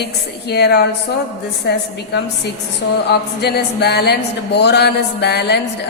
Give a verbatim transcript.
six. Here also this has become six. So oxygen is balanced, boron is balanced,